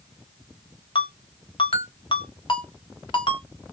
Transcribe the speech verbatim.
(no speech)